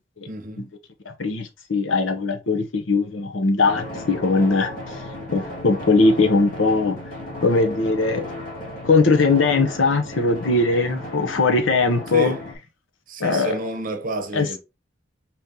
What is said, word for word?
Mhm. Invece di aprirsi ai lavoratori si chiudono con dazi, con con con politiche un po', come dire, controtendenza, si può dire? Fu fuori tempo. Sì, sì, se Ehm, non quasi. es